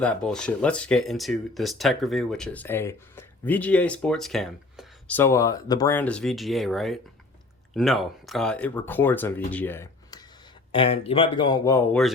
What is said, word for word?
that bullshit. Let's get into this tech review, which is a V G A sports cam. So uh, the brand is V G A, right? No, uh, it records on V G A. And you might be going, well, where's